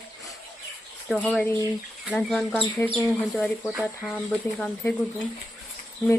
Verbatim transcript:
તો હવે રાંધવાનું કામ થઈ ગયું, હંજવારી પોતા થામ બધું કામ થઈ ગયું હતું.